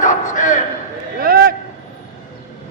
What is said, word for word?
যাচ্ছেন।